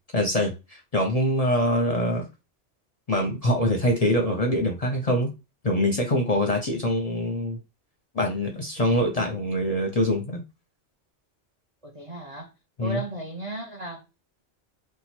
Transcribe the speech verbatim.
Là sao? Nhóm cũng, ơ, mà họ có thể thay thế được ở các địa điểm khác hay không? Kiểu mình sẽ không có giá trị trong bản trong nội tại của người ờ, tiêu dùng nữa. Ủa thế hả? Tôi Ừ. đang thấy nhá là